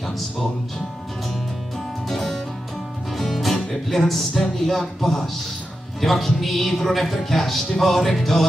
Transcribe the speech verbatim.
ganz wund. Det blev en ständig jakt på hasch. Det var knivrån efter cash, det var rektal.